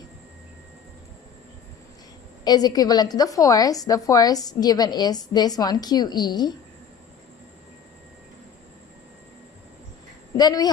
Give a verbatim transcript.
is equivalent to the force. The force given is this one, Q E. Then we have